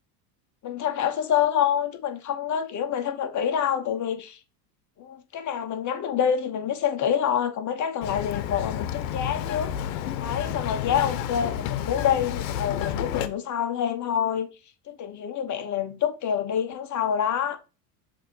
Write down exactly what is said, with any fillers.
Mình tham khảo sơ sơ thôi chứ mình không có, kiểu, mình tham khảo kỹ đâu, tại vì, ừm, cái nào mình nhắm mình đi thì mình mới xem kỹ thôi, còn mấy cái còn lại thì một là mình check giá trước, đấy, xong rồi giá ô kê thì mình muốn đi, ừ, mình mới tìm hiểu sau thêm thôi, chứ tìm hiểu như bạn là chốt kèo đi tháng sau rồi đó.